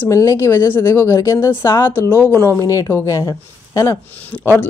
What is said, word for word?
मिलने की वजह से देखो घर के अंदर सात लोग नॉमिनेट हो गए हैं, है ना। और